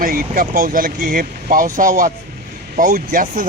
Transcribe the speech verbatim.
इतका पाऊस झाला की हे पावसावाच पाऊस जास्त